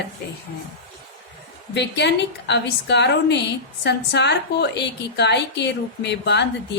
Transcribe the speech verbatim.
करते हैं। वैज्ञानिक आविष्कारों ने संसार को एक इकाई के रूप में बांध दिया।